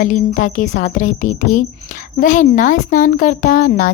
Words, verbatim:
मलिनता के साथ रहती थी। वह ना स्नान करता, ना